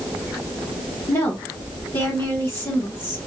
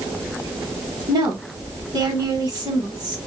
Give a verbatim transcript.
No, they are merely symbols.